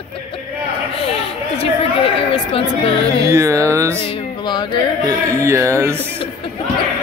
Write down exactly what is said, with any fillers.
Did you forget your responsibilities yes. as a vlogger? Yes.